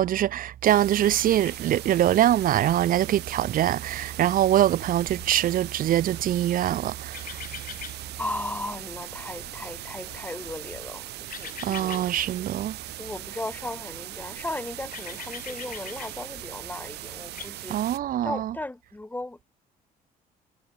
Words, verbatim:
就是这样，就是吸引流流量嘛，然后人家就可以挑战。然后我有个朋友去吃，就直接就进医院了。啊，那太太太太恶劣了。啊，是的。我不知道上海那家，上海那家可能他们就用的辣椒会比较辣一点，我估计。哦。但但如果